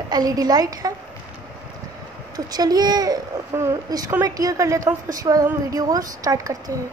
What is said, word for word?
LED light है। तो चलिए इसको मैं टियर कर लेता हूँ, फिर उसके बाद हम वीडियो को स्टार्ट करते हैं।